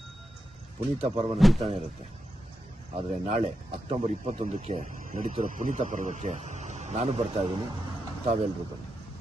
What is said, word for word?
ಪುನೀತ ಪರ್ವ ನಡೀತಾನೆ ಇರುತ್ತೆ. ಆದರೆ ನಾಳೆ ಅಕ್ಟೋಬರ್ ಇಪ್ಪತ್ತೊಂದಕ್ಕೆ ನಡೀತಿರೋ ಪುನೀತ ಪರ್ವಕ್ಕೆ ನಾನು ಬರ್ತಾ ಇದ್ದೀನಿ, ತಾವೆಲ್ಲರೂ ಬನ್ನಿ.